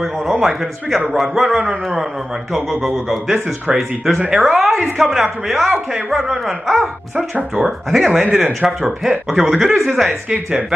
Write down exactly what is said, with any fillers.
on. Oh my goodness, we gotta run, run, run, run, run, run, run, go, go, go, go, go. This is crazy. There's an arrow. Oh, he's coming after me. Okay, run, run, run. Oh, was that a trapdoor? I think I landed in a trapdoor pit. Okay, well the good news is I escaped him.